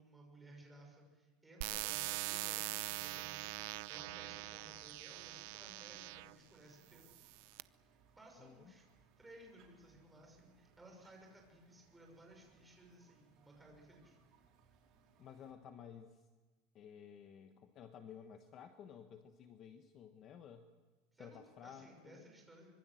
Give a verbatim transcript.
uma mulher girafa entra ela escurece inteiro. Passa uns três minutos assim no máximo, ela sai da cabine segurando várias fichas assim, com uma cara bem feliz. Mas ela tá mais... É... ela tá meio mais fraca ou não? Eu consigo ver isso nela? Se ela tá fraca? Assim, dessa distância,